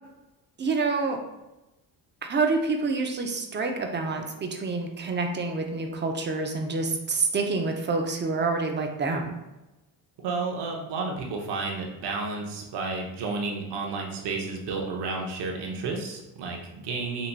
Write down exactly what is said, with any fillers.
You know, how do people usually strike a balance between connecting with new cultures and just sticking with folks who are already like them? Well, a lot of people find balance by joining online spaces built around shared interests like gaming